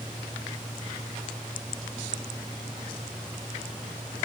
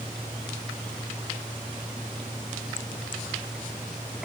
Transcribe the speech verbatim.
(no speech)